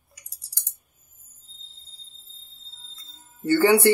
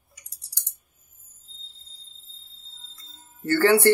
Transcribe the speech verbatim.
You can see